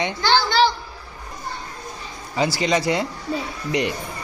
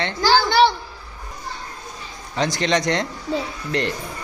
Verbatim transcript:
અંશ કેટલા છે? બે.